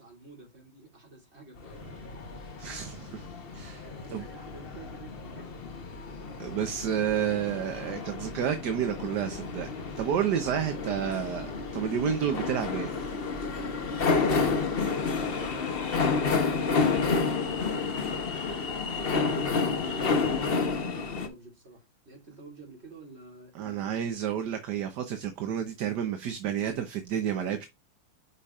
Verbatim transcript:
على الموضه، فاهم؟ دي احدث حاجه فاهم. بس آه، كانت ذكريات جميله كلها صدق. طب قول لي صحيح انت، طب اليومين دول بتلعب ايه؟ انا عايز اقول لك هي فتره الكورونا دي تقريبا مفيش بني ادم في الدنيا ما لعبش